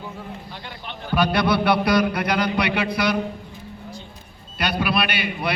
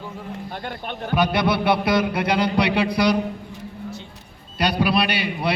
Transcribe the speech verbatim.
प्राध्यापक doctor Gajanan packet sir, त्याचप्रमाणे